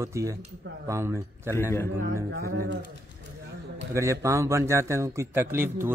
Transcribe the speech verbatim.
होती है पाँव में, चलने में, घूमने में, फिरने में। अगर ये पाँव बन जाते हैं उनकी तकलीफ दूर